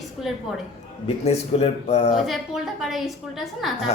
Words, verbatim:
স্কুলের পরে বিকনে স্কুলের ওই যে পোলটা পারে স্কুলটা আছে না